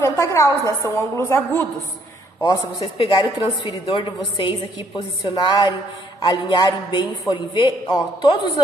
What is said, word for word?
noventa graus, né? São ângulos agudos. Ó, se vocês pegarem o transferidor de vocês aqui, posicionarem, alinharem bem e forem ver, ó, todos os